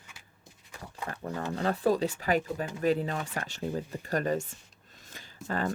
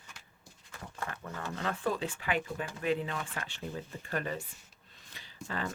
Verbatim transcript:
pop that one on. And I thought this paper went really nice actually with the colours. Um,